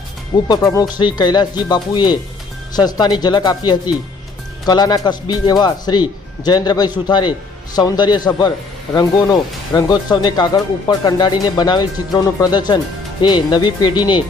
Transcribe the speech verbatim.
ઉપપ્રમુખ શ્રી કૈલાસજી બાપુએ સંસ્થાની ઝલક આપી હતી. કલાના કસબી એવા શ્રી જયેન્દ્રભાઈ સુથારે સૌંદર્યસભર રંગોનો રંગોત્સવને કાગળ ઉપર કંડાળીને બનાવેલ ચિત્રોનું પ્રદર્શન એ નવી પેઢીને